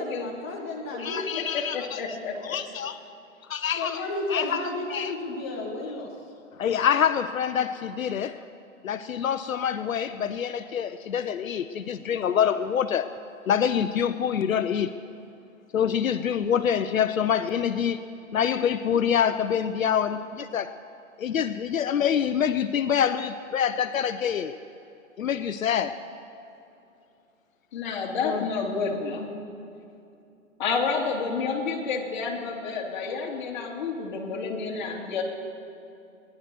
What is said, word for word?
I have a friend that she did it. Like she lost so much weight, but yeah, she doesn't eat. She just drink a lot of water. Like in Ethiopia, you don't eat. So she just drink water and she have so much energy. Now you can puria, kaben diao, and just like it just, it just I mean, it make you think. It make you sad. No, that's not good, no. I rather go me and you get there, but I am in a good, the morning and